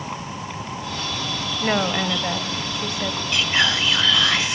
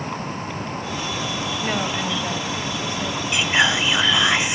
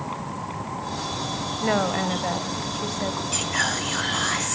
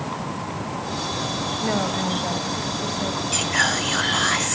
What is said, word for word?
No, Annabeth, she said. You know your life.